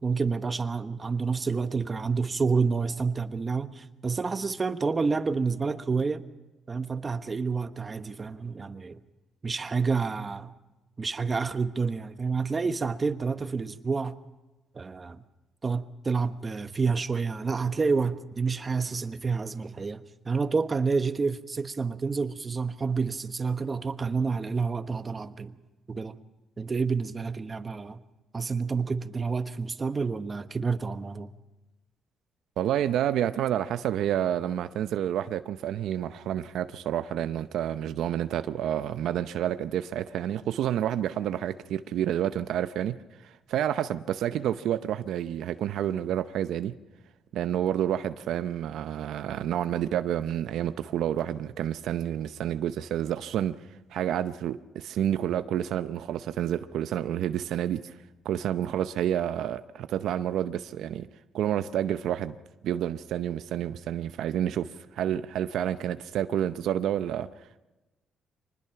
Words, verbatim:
ممكن ما يبقاش عن- عنده نفس الوقت اللي كان عنده في صغره ان هو يستمتع باللعب. بس انا حاسس فاهم طالما اللعب بالنسبه لك هوايه، فاهم، فانت هتلاقي له وقت عادي، فاهم يعني. مش حاجه مش حاجه اخر الدنيا يعني، فاهم. هتلاقي ساعتين ثلاثه في الاسبوع آه، تقعد تلعب فيها شويه، لا هتلاقي وقت. دي مش حاسس ان فيها ازمه الحقيقه يعني. انا اتوقع ان هي جي تي اف ستة لما تنزل، خصوصا حبي للسلسله وكده، اتوقع ان انا هلاقي لها وقت اقعد العب بيه وكده. انت ايه بالنسبه لك اللعبه؟ حاسس ان انت ممكن تدي لها وقت في المستقبل ولا كبرت على الموضوع؟ والله ده بيعتمد على حسب هي لما هتنزل الواحد هيكون في انهي مرحله من حياته صراحه، لانه انت مش ضامن انت هتبقى مدى انشغالك قد ايه في ساعتها يعني، خصوصا ان الواحد بيحضر لحاجات كتير كبيره دلوقتي وانت عارف يعني. فهي على حسب، بس اكيد لو في وقت الواحد هي... هيكون حابب انه يجرب حاجه زي دي، لانه برضه الواحد فاهم آه، نوعا ما دي لعبه من ايام الطفوله، والواحد كان مستني مستني الجزء السادس ده، خصوصا حاجه قعدت السنين دي كلها، كل سنه بنقول خلاص هتنزل، كل سنه بنقول هي دي السنه دي، كل سنه بنقول خلاص هي هتطلع المره دي، بس يعني كل مره تتاجل في الواحد بيفضل مستني ومستني ومستني. فعايزين نشوف هل هل فعلا كانت تستاهل كل الانتظار ده ولا